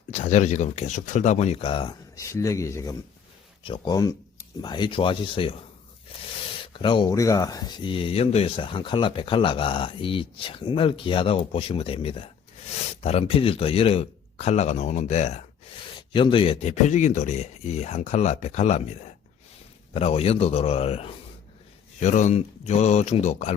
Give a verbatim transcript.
자재로 지금 계속 틀다 보니까 실력이 지금 조금 많이 좋아졌어요. 그리고 우리가 이 연도에서 한 칼라 백 칼라가 이 정말 귀하다고 보시면 됩니다. 다른 피질도 여러 칼라가 나오는데 연도의 대표적인 돌이 이 한 칼라 백 칼라입니다. 그리고 연도돌을 요런 요 정도 깔